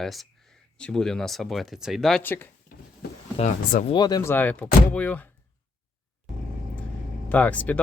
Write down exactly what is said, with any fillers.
Чи буде у нас робити цей датчик? Так, заводимо, зараз я попробую. Так, спідометр.